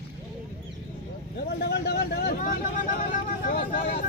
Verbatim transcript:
double double double double